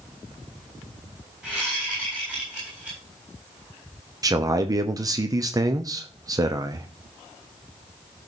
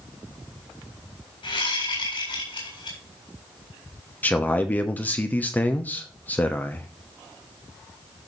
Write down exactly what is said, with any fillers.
"Shall I be able to see these things?" said I.